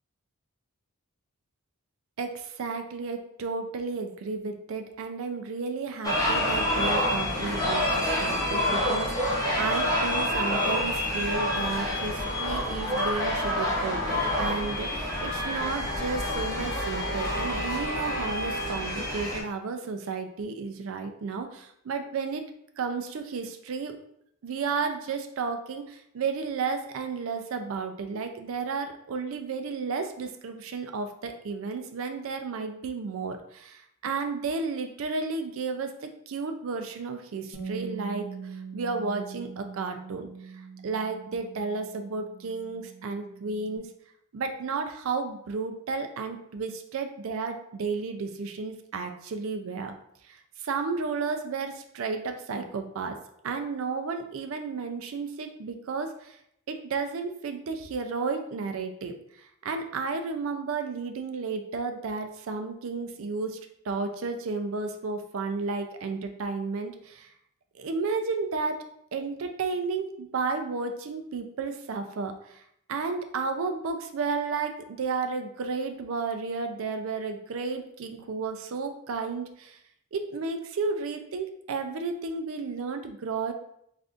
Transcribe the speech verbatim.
Exactly, I totally agree with it, and I'm really happy that we are talking about this topic because I too sometimes feel that history is being sugarcoated, and it's not just so much simple. And we know how much complicated our society is right now, but when it comes to history, we are just talking very less and less about it. Like there are only very less description of the events when there might be more, and they literally gave us the cute version of history, like we are watching a cartoon. Like they tell us about kings and queens, but not how brutal and twisted their daily decisions actually were. Some rulers were straight up psychopaths, and no one even mentions it because it doesn't fit the heroic narrative. And I remember reading later that some kings used torture chambers for fun, like entertainment. Imagine that, entertaining by watching people suffer. And our books were like they are a great warrior, they were a great king who was so kind. It makes you rethink everything we learned growing